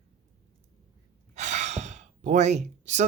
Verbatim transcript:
Boy, so